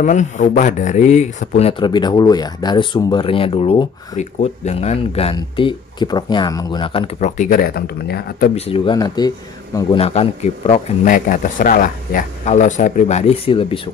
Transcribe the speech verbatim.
teman, rubah dari spoolnya terlebih dahulu ya, dari sumbernya dulu, berikut dengan ganti kiproknya menggunakan kiprok tiger ya teman-teman ya, atau bisa juga nanti menggunakan kiprok Nmax ya, terserah lah ya. Kalau saya pribadi sih lebih suka